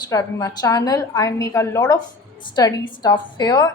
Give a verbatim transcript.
subscribing my channel. I make a lot of study stuff here